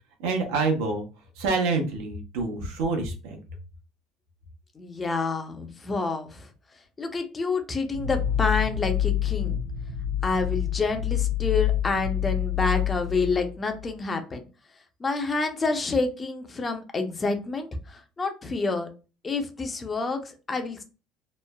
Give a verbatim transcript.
and I bow silently to show respect. Yeah, wow. Look at you treating the band like a king. I will gently stir and then back away like nothing happened. My hands are shaking from excitement, not fear. If this works, I will